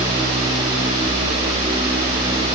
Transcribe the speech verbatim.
(no speech)